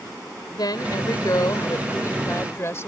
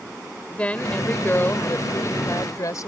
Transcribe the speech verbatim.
Then every girl had a pretty hat dress